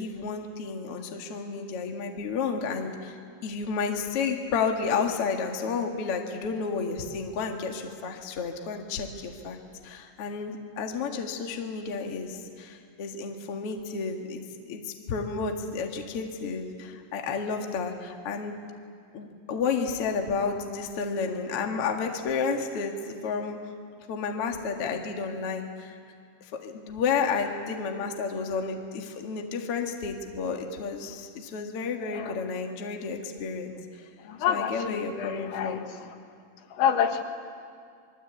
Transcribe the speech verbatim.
believe one thing on social media, you might be wrong. And if you might say it proudly outside, and someone will be like, you don't know what you're saying, go and get your facts right, go and check your facts. And as much as social media is is informative, it's it's promotes, it's educative. I, I love that. And what you said about distant learning, I'm, I've experienced it from for my master that I did online. For, where I did my masters was on a diff, in a different state, but it was it was very very good, and I enjoyed the experience. So That's I get where actually you're very coming from. nice. That's actually